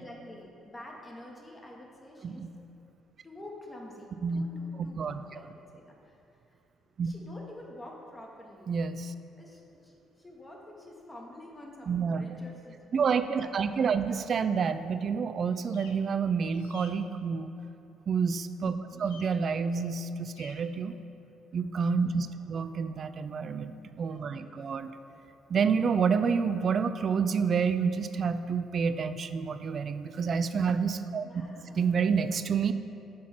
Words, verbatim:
Exactly. Bad energy, I would say she's too clumsy. Too, too, Oh too God, clumsy, I would say that. She don't even walk properly. yeah. Yes. Uh, She, she, she walks like she's fumbling on some Yeah. bridge or she's No, I can I can stumbling. understand that, but you know, also when you have a male colleague who whose purpose of their lives is to stare at you, you can't just work in that environment. Oh my God. Then you know whatever you whatever clothes you wear, you just have to pay attention what you're wearing because I used to have this colleague sitting very next to me